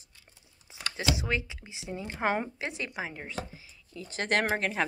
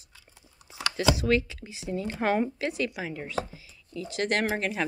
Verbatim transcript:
This week, I'll be sending home busy binders. Each of them are going to have